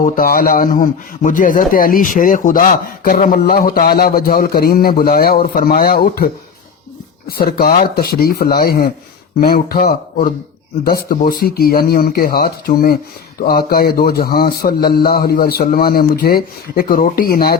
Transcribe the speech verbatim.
ताला अन्हुम, मुझे हज़रत अली शेर खुदा करमल्लाहु ताला वजहुल करीम ने बुलाया और फरमाया, उठ सरकार तशरीफ लाए हैं। मैं उठा और दस्तबोसी की, यानी उनके हाथ चूमे, तो आका ये दो जहां सल्लल्लाहु अलैहि वसल्लम ने मुझे एक रोटी इनायत